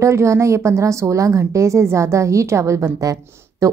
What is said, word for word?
Total जो है ना ये पंद्रह सोलह घंटे से ज़्यादा ही चावल बनता है। तो